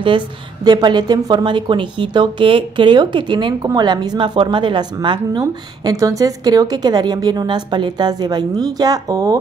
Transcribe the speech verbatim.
de paleta en forma de conejito que creo que tienen como la misma forma de las Magnum, entonces creo que quedarían bien unas paletas de vainilla o